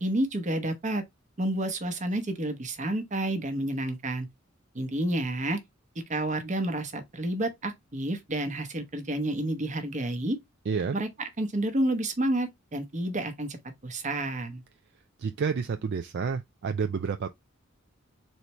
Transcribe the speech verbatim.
Ini juga dapat membuat suasana jadi lebih santai dan menyenangkan. Intinya, jika warga merasa terlibat aktif dan hasil kerjanya ini dihargai, Iya. mereka akan cenderung lebih semangat dan tidak akan cepat bosan. Jika di satu desa ada beberapa